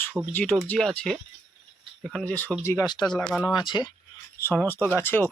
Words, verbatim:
সবজি টবজি আছে। এখানে যে সবজি গাছ টাছ লাগানো আছে সমস্ত গাছে